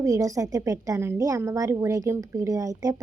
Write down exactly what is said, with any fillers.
Videos అయితే పెట్టానండి. అమ్మవారి ఊరేగింపు వీడియో అయితే